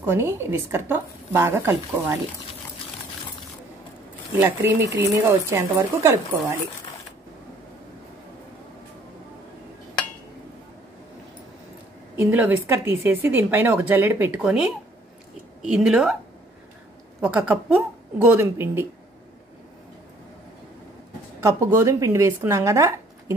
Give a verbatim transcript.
కొని విస్కర్తో బాగా కలుపుకోవాలి. ఇలా క్రీమీ క్రీమీగా వచ్చేంత వరకు కలుపుకోవాలి. ఇందులో విస్కర్ తీసేసి దీనిపైన ఒక జల్లెడ పెట్టుకొని ఇందులో ఒక కప్పు గోధుమ పిండి కప్పు గోధుమ పిండి వేసుకున్నాం కదా,